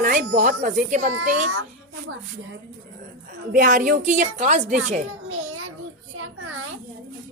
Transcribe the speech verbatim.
बनाए, बहुत मजे के बनते हैं। बिहारियों की ये खास डिश है।